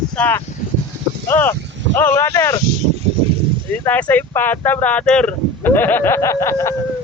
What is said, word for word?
Sa. Oh, oh brother. Dito tayo sa Impanta, brother.